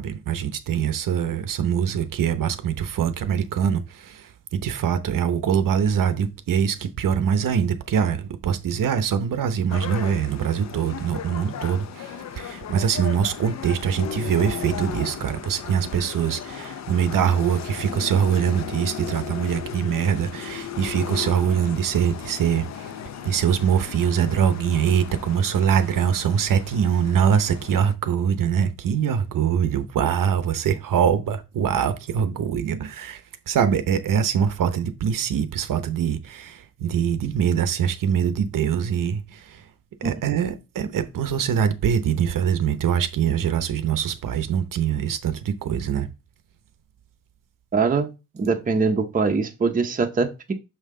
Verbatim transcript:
A gente tem essa, essa música que é basicamente o funk americano. E de fato é algo globalizado. E é isso que piora mais ainda. Porque ah, eu posso dizer, ah, é só no Brasil, mas não é, no Brasil todo, no, no mundo todo. Mas assim, no nosso contexto a gente vê o efeito disso, cara. Você tem as pessoas no meio da rua que ficam se orgulhando disso, de tratar a mulher aqui de merda. E ficam se orgulhando de ser, de ser, de ser os mofios, a droguinha. Eita, como eu sou ladrão, sou um sete em um. Nossa, que orgulho, né? Que orgulho. Uau, você rouba. Uau, que orgulho. Sabe, é, é assim uma falta de princípios, falta de, de, de medo, assim, acho que medo de Deus e é, é, é, é uma sociedade perdida, infelizmente. Eu acho que as gerações de nossos pais não tinham esse tanto de coisa, né? Cara, dependendo do país, podia ser até pi-